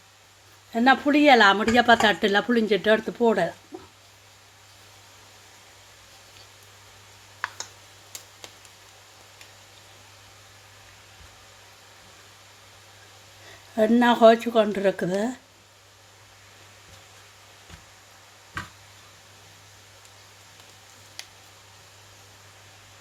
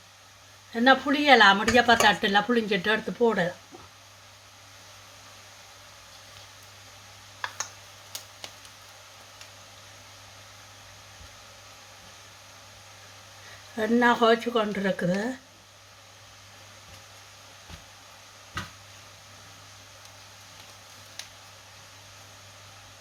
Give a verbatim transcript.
என்ன புளியலாம் முடியப்பா தட்டுல புளிஞ்சிட்டு எடுத்து போடு. எண்ணெய் குழச்சி கொண்டு இருக்குது.